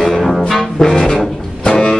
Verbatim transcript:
(no speech)